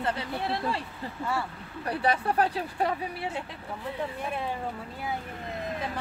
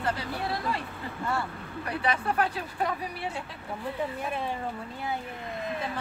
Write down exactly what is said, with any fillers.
Să avem miere noi. Ah. Păi de asta facem că avem miere. Că multă miere în România e...